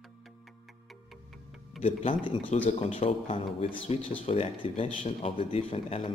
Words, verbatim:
The plant includes a control panel with switches for the activation of the different elements